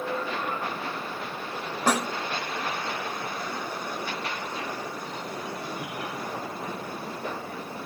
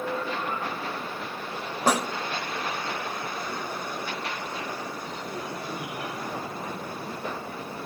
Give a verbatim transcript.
(no speech)